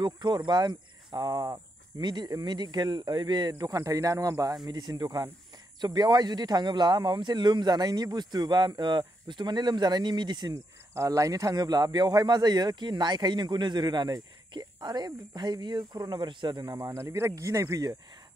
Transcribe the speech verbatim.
doctor बा medical बे दखान थायोना नङा होमबा मेडिसिन दखान स' बेयावहाय जुदि थाङोब्ला माबा मोनसे लोमजानायनि बुस्थु बा बुस्थु माने लोमजानायनि मेडिसिन लायनो थाङोब्ला बेयावहाय मा जायो कि नायखायो नोंखौ नोजोर होनानै कि आरे भाई बियो कर'ना भाइरास जादों नामा होननानै बिराद गिनाय फैयो